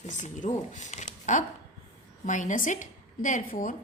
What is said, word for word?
Zero. अब minus it, therefore